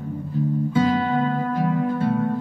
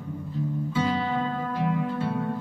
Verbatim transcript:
(no speech)